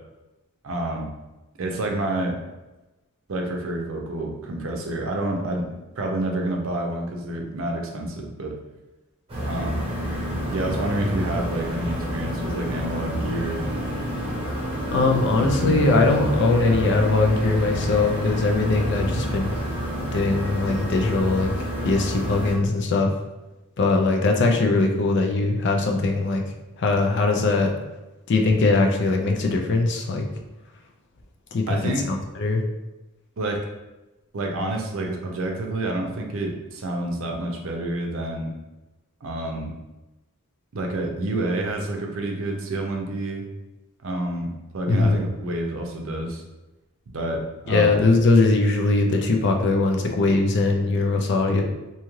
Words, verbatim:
um, it's like my like preferred vocal compressor. I don't, I'm probably never gonna buy one because they're mad expensive, but um, yeah, I was wondering if you have like any experience with like analog gear. Um, honestly, I don't own any analog gear myself because everything I've just been doing like digital, like E S T plugins and stuff. But like that's actually really cool that you have something like how how does that? Do you think it actually like makes a difference? Like, do you think, I think it sounds better? Like, like honestly, like objectively, I don't think it sounds that much better than um like a U A has like a pretty good C L one B um plugin. Mm-hmm. I think Waves also does. But um, yeah, those those are usually the two popular ones, like Waves and Universal Audio.